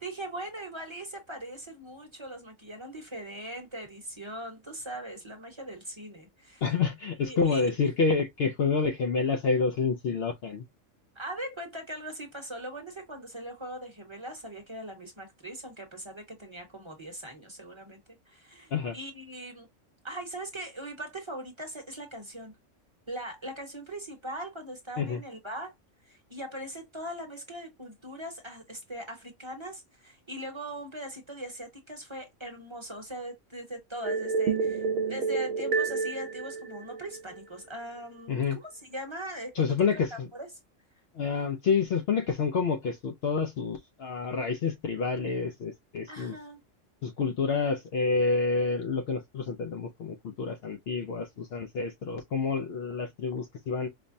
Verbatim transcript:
Dije, bueno, igual y se parecen mucho, los maquillaron diferente, edición, tú sabes, la magia del cine. Es como Y, decir que, que Juego de Gemelas hay dos Lindsay Lohan. haz de cuenta que algo así pasó. Lo bueno es que cuando salió el juego de gemelas sabía que era la misma actriz, aunque a pesar de que tenía como diez años seguramente. Ajá. Y, ay, ¿sabes qué? Mi parte favorita es, es la canción. La, la canción principal cuando están en Ujú. el bar y aparece toda la mezcla de culturas a- este, africanas y luego un pedacito de asiáticas fue hermoso. O sea, de- desde todas, desde, desde tiempos así antiguos como no prehispánicos. am, Ujú. ¿cómo se llama? Eh, Se Cuando supone que tocan es- tambores. ah, sí, se supone que son como que su- todas sus ah, raíces tribales, este, sus, Ajá. sus culturas, eh, lo que nosotros entendemos como culturas antiguas, sus ancestros, como las tribus que se iban.